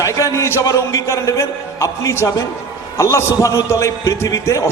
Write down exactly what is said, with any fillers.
জায়গা নিয়ে যাওয়ার অঙ্গীকার নেবেন, আপনি যাবেন। আল্লাহ সুবহানাহু ওয়া তাআলা পৃথিবীতে